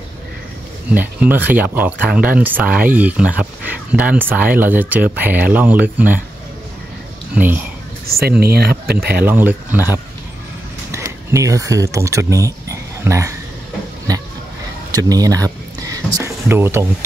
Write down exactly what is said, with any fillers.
เนี่ยเมื่อขยับออกทางด้านซ้ายอีกนะครับด้านซ้ายเราจะเจอแผลล่องลึกนะนี่เส้นนี้นะครับเป็นแผลล่องลึกนะครับนี่ก็คือตรงจุดนี้นะเนี่ยจุดนี้นะครับดูตรง